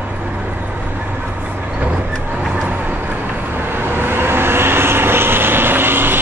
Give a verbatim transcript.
(no speech)